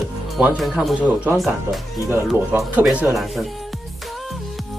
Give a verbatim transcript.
完全看不出有妆感的一个裸妆，特别适合男生。